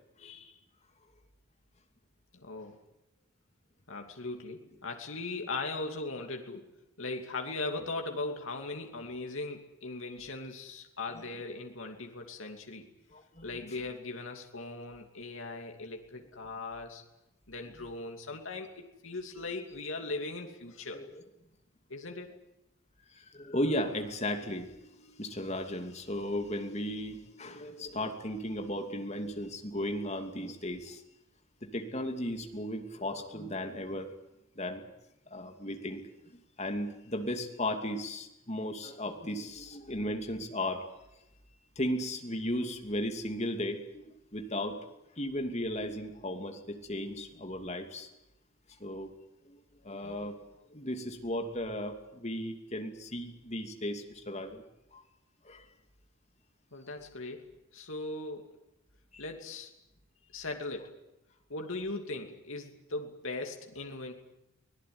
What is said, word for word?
Oh, absolutely. Actually, I also wanted to. Like, have you ever thought about how many amazing inventions are there in twenty-first century? Like, they have given us phone, A I, electric cars, then drones. Sometimes it feels like we are living in future, isn't it? Oh, yeah, exactly, mister Rajan. So, when we start thinking about inventions going on these days, the technology is moving faster than ever than uh, we think. And the best part is, most of these inventions are things we use very single day without even realizing how much they change our lives. So uh, this is what uh, we can see these days, Mr. Rajan. Well, that's great. So let's settle it. What do you think is the best invent?